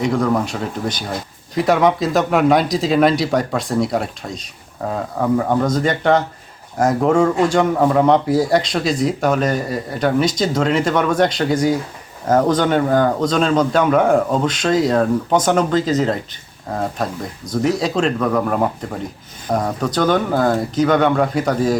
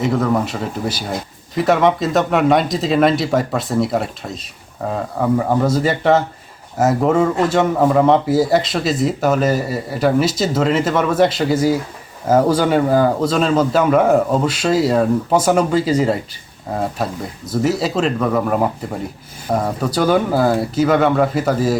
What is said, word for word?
এগুলোর মাংসটা একটু বেশি হয়। ফিতার মাপ কিন্তু আপনার নাইনটি থেকে নাইনটি ফাইভ পার্সেন্টই কারেক্ট হয়। আমরা যদি একটা গরুর ওজন আমরা মাপিয়ে একশো কেজি, তাহলে এটা নিশ্চিত ধরে নিতে পারবো যে একশো কেজি ওজনের ওজনের মধ্যে আমরা অবশ্যই পঁচানব্বই কেজি রাইট থাকবে, যদি অ্যাকুরেটভাবে আমরা মাপতে পারি। তো চলুন কীভাবে আমরা ফিতা দিয়ে